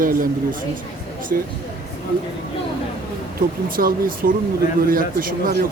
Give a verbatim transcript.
değerlendiriyorsunuz? İşte toplumsal bir sorun mudur böyle yaklaşımlar, yok